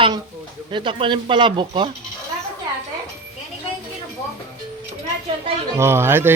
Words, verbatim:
Ang itakpan yung palabok ko. Wala pa si ate? Kaya ni kayo sinubok. Oh, ay